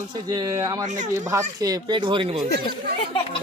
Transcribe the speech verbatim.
বলছে যে আমার নাকি ভাত খেয়ে পেট ভরিনি বলছে।